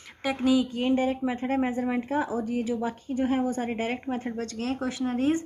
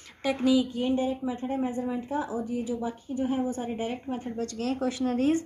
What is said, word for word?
technique, ये indirect method है measurement का, और ये जो बाकी जो है वो सारे डायरेक्ट मेथड बच गए हैं क्वेश्चनरीज